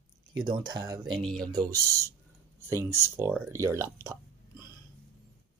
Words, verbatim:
you don't have any of those things for your laptop.